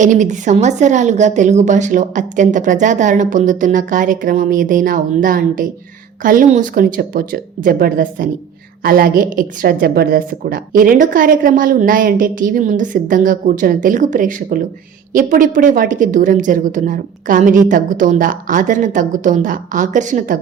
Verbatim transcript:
ఎనిమిది సంవత్సరాలుగా తెలుగు భాషలో అత్యంత ప్రజాదరణ పొందుతున్న కార్యక్రమం ఏదైనా ఉందా అంటే కళ్ళు మూసుకొని చెప్పొచ్చు, జబర్దస్త్ అని. అలాగే ఎక్స్ట్రా జబర్దస్త్ కూడా. ఈ రెండు కార్యక్రమాలు ఉన్నాయంటే టీవీ ముందు సిద్ధంగా కూర్చున్న తెలుగు ప్రేక్షకులు ఇప్పుడిప్పుడే వాటికి దూరం జరుగుతున్నారు. కామెడీ తగ్గుతోందా, ఆదరణ తగ్గుతోందా, ఆకర్షణ తగ్గు